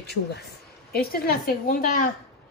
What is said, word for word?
lechugas. Esta es la segunda